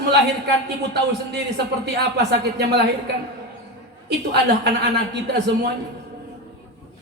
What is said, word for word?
melahirkan, ibu tahu sendiri seperti apa sakitnya melahirkan. Itu adalah anak-anak kita semuanya.